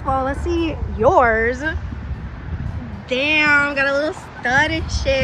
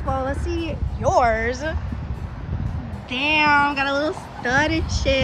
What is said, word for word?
Well, let's see yours. Damn, got a little studded shit.